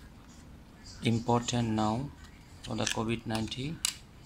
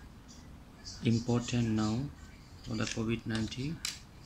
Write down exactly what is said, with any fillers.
important now for the COVID nineteen.